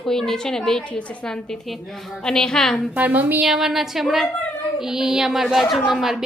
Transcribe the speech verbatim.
કોઈ નીચે ને બેઠી છે શાંતિથી. અને હા, મારી મમ્મી આવવાના છે હમણાં. એ અહીંયા મારી બાજુમાં મારી